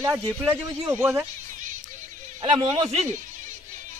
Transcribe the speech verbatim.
એટલે આ જેપીલા જેવો છે ઉભો છે એટલે મોમો છે જ